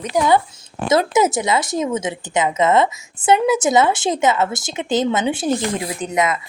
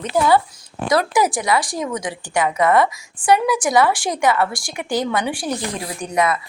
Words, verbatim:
ದೊಡ್ಡ ಜಲಾಶಯವು ದೊರಕಿದಾಗ ಸಣ್ಣ ಜಲಾಶಯದ ಅವಶ್ಯಕತೆ ಮನುಷ್ಯನಿಗೆ ಇರುವುದಿಲ್ಲ.